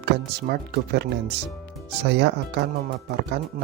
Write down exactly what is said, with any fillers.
Smart Governance. Saya akan memaparkan